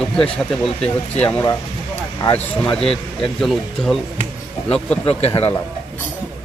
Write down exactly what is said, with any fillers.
দুঃখের সাথে বলতে হচ্ছে আমরা আজ সমাজের একজন উজ্জ্বল নক্ষত্রকে হারালাম।